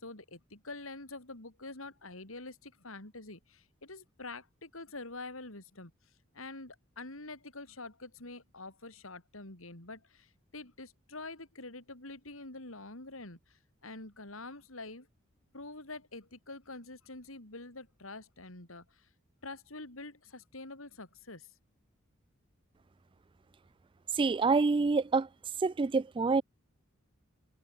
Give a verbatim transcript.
So the ethical lens of the book is not idealistic fantasy, it is practical survival wisdom. And unethical shortcuts may offer short term gain, but they destroy the credibility in the long run. And Kalam's life proves that ethical consistency builds the trust, and uh, trust will build sustainable success. See, I accept with your point.